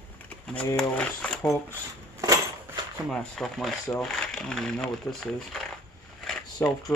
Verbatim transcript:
nails, hooks, some of that stuff myself. I don't even know what this is. Self-drive.